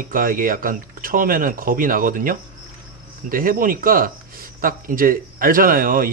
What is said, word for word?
그러니까 이게 약간 처음에는 겁이 나거든요. 근데 해보니까 딱 이제 알잖아요.